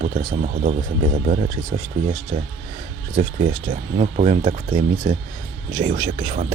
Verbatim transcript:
Skuter samochodowy sobie zabiorę, czy coś tu jeszcze, czy coś tu jeszcze. No powiem tak w tajemnicy, że już jakieś fantazje.